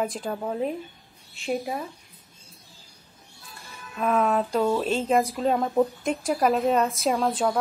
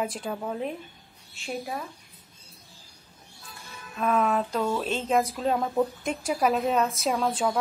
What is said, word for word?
যেটা বলে সেটা। তো এই গাছগুলো আমার প্রত্যেকটা কালারের আছে আমার জবা